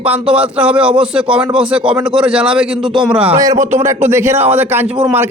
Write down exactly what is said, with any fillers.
পান্তা ভাতটা হবে অবশ্যই কমেন্ট বক্সে কমেন্ট করে জানাবে কিন্তু তোমরা। এরপর তোমরা একটু দেখে নাও আমাদের কাঞ্চিপুর মার্কেট